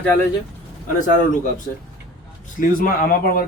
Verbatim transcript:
ચાલે છે અને સારો લુક આપશે. સ્લીવ્સમાં આમાં પણ વર્ક